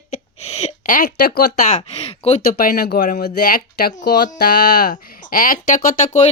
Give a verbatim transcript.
একটা কথা কইতে পারি না ঘরের মধ্যে, একটা কথা একটা কথা কই